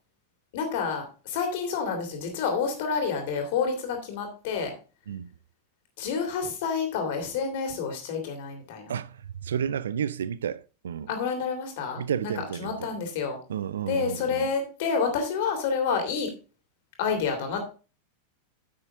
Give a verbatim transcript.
なんか最近そうなんですよ。実はオーストラリアで法律が決まって、うん。じゅうはっさい以下は エスエヌエス をしちゃいけないみたいな。あ、それなんかニュースで見たよ。うん。あ、ご覧になれまし見たた？なんかた見た見た見た。決まったんですよ。うんうんうで、そんれって私はそれはいいアイデアだなっ